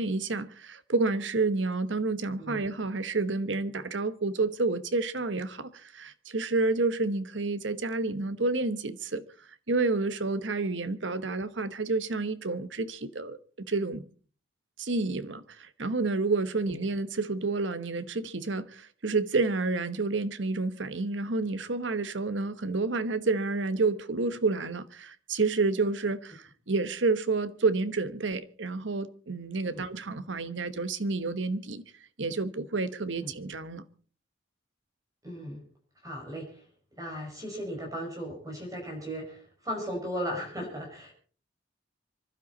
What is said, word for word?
一下，不管是你要当众讲话也好，还是跟别人打招呼、做自我介绍也好，其实就是你可以在家里呢多练几次，因为有的时候他语言表达的话，它就像一种肢体的这种记忆嘛。然后呢，如果说你练的次数多了，你的肢体就就是自然而然就练成了一种反应，然后你说话的时候呢，很多话它自然而然就吐露出来了。其实就是也是说做点准备，然后嗯，那个当场的话，应该就是心里有点底，也就不会特别紧张了。嗯，好嘞，啊，谢谢你的帮助，我现在感觉放松多了。